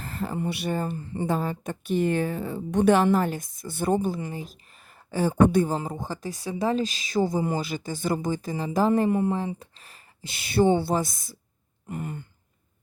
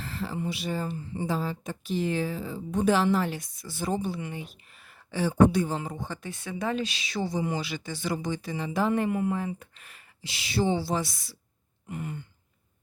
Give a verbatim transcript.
Може, да, такі буде аналіз зроблений, е, куди вам рухатися далі, що ви можете зробити на даний момент, що у вас м,